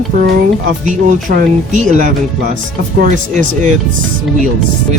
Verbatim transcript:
Pro of the Ultron T eleven Plus, of course, is its wheels.